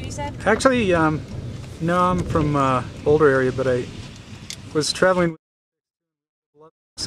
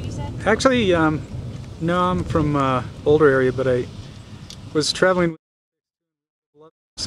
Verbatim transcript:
Actually, um, no, I'm from uh, Boulder area, but I was traveling